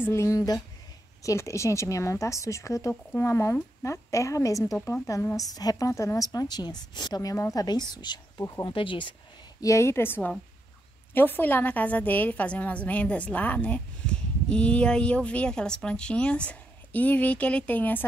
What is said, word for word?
linda. Que ele, gente, a minha mão tá suja porque eu tô com a mão na terra mesmo. Tô plantando umas, replantando umas plantinhas. Então, minha mão tá bem suja por conta disso. E aí, pessoal, eu fui lá na casa dele fazer umas vendas lá, né? E aí eu vi aquelas plantinhas e vi que ele tem essa